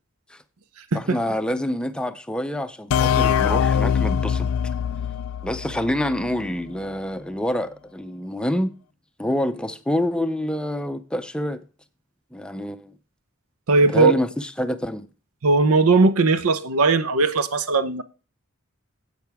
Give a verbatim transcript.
فاحنا لازم نتعب شوية عشان خاطر نروح هناك نتبسط. بس خلينا نقول آه، الورق المهم هو الباسبور وال- والتأشيرات يعني. طيب هو، متهيألي مفيش حاجة تانية. هو الموضوع ممكن يخلص اونلاين او يخلص مثلا